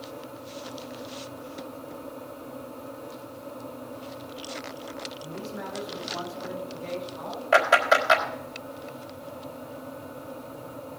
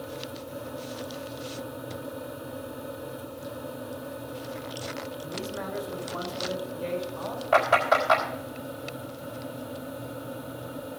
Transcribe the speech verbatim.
These matters responsible date off.